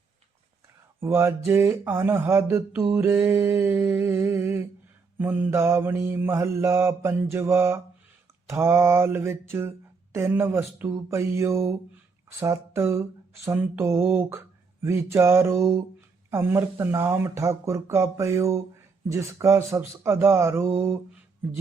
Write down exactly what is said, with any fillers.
ਵਾਜੇ ਅਨਹਦ ਤੂਰੇ। ਮੁੰਦਾਵਣੀ ਮਹੱਲਾ ਪੰਜਵਾ। ਥਾਲ ਵਿੱਚ ਤਿੰਨ ਵਸਤੂ ਪਈਓ, ਸਤ ਸੰਤੋਖ ਵਿਚਾਰੋ। ਅੰਮ੍ਰਿਤ ਨਾਮ ਠਾਕੁਰ ਕਾ ਪਇਓ, ਜਿਸ ਕਾ ਸਬਸ ਆਧਾਰੋ।